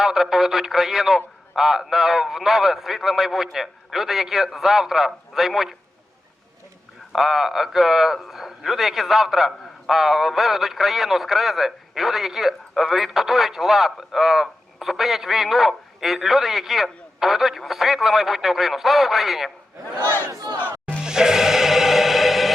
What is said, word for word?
завтра поведуть країну а, на, в нове світле майбутнє. Люди, які завтра займуть, а, к, люди, які завтра а, виведуть країну з кризи, і люди, які відбудують лад, а, зупинять війну, і люди, які поведуть в світле майбутнє Україну. Слава Україні!